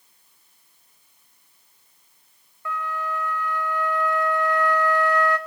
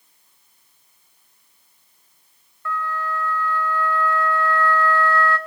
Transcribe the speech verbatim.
(no speech)